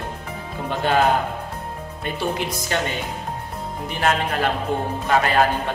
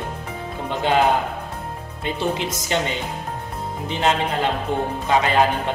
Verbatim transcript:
kumbaga may two kids kami, hindi namin alam kung kakayanin pa